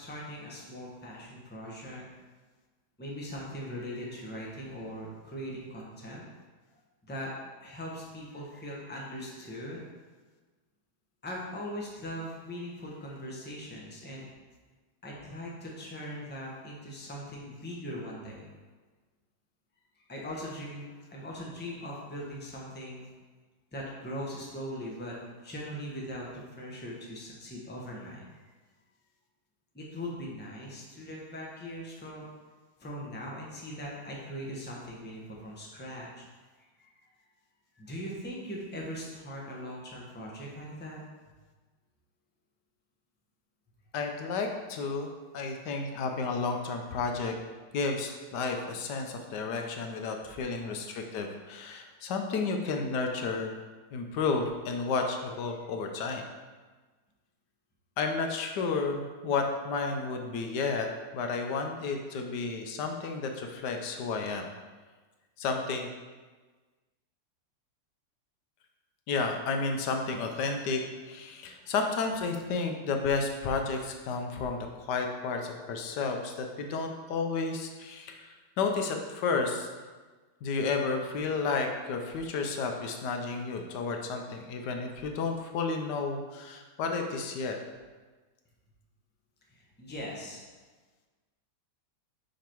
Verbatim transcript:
starting a small passion project, maybe something related to writing or creating content that helps people feel understood. I've always loved meaningful conversations and I'd like to turn that into something bigger one day. I also dream I also dream of building something that grows slowly but generally without the pressure to succeed overnight. It would be nice to look back years from from now and see that I created something meaningful from scratch. Do you think you'd ever start a long-term project like that? I'd like to. I think having a long term project gives life a sense of direction without feeling restrictive. Something you can nurture, improve, and watch evolve over time. I'm not sure what mine would be yet, but I want it to be something that reflects who I am. Something, yeah, I mean something authentic. Sometimes I think the best projects come from the quiet parts of ourselves that we don't always notice at first. Do you ever feel like your future self is nudging you toward something, even if you don't fully know what it is yet? Yes,